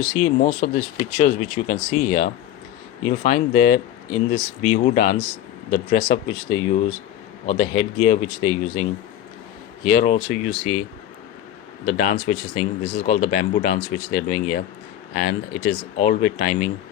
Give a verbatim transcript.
You see most of these pictures which you can see here, you'll find there in this Bihu dance, the dress up which they use or the headgear which they're using. Here also you see the dance which is thing. This is called the bamboo dance which they're doing here, and it is all with timing.